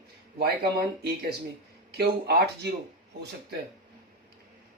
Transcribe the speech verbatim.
y का मान एक एस में क्यू आठ जीरो हो सकता है।